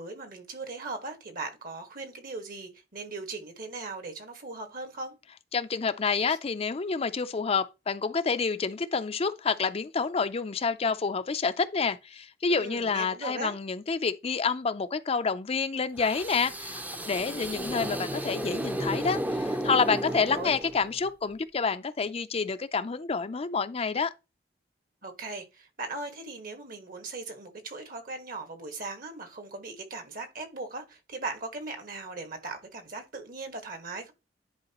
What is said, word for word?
mới mà mình chưa thấy hợp á, thì bạn có khuyên cái điều gì nên điều chỉnh như thế nào để cho nó phù hợp hơn không? Trong trường hợp này á, thì nếu như mà chưa phù hợp, bạn cũng có thể điều chỉnh cái tần suất hoặc là biến tấu nội dung sao cho phù hợp với sở thích nè. Ví dụ như Ừm, nghe là cũng được thay á. bằng những cái việc ghi âm bằng một cái câu động viên lên giấy nè, để để những nơi mà bạn có thể dễ nhìn thấy đó. Hoặc là bạn có thể lắng nghe cái cảm xúc cũng giúp cho bạn có thể duy trì được cái cảm hứng đổi mới mỗi ngày đó. OK. Bạn ơi, thế thì nếu mà mình muốn xây dựng một cái chuỗi thói quen nhỏ vào buổi sáng á, mà không có bị cái cảm giác ép buộc á, thì bạn có cái mẹo nào để mà tạo cái cảm giác tự nhiên và thoải mái không?